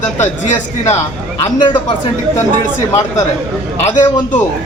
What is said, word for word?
G S ಟಿನ ಹನ್ನೆರಡು ಪರ್ಸೆಂಟಿಗೆ ತಂದಿಳಿಸಿ ಮಾಡ್ತಾರೆ. ಅದೇ ಒಂದು